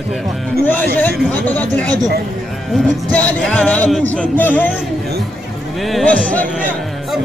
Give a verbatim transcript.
نواجه مخططات العدو، وبالتالي انا موجود لهم وصلنا